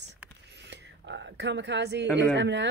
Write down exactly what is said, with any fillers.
Uh, Kamikaze Eminem. is Eminem.